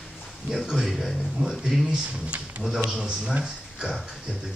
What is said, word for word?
Нет, говорили они, мы ремесленники, мы должны знать, как это